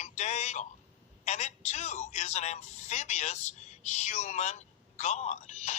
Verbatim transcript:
day God. And it too is an amphibious human God.